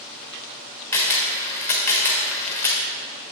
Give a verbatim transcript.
(no speech)